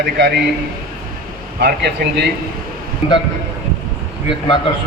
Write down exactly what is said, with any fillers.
अधिकारी आर के सिंह जी, श्रीयुक्त माकर